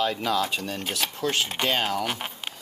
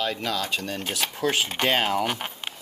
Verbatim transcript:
side notch and then just push down